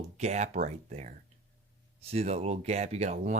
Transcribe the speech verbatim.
gap right there. See that little gap? You got to line